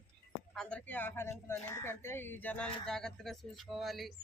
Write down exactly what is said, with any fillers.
అందరికీ ఆహ్వానించున్నాను. ఎందుకంటే ఈ జనాలను జాగ్రత్తగా చూసుకోవాలి.